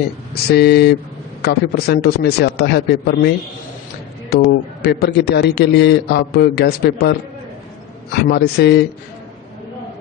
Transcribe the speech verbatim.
से काफ़ी परसेंट उसमें से आता है पेपर में। तो पेपर की तैयारी के लिए आप गैस पेपर हमारे से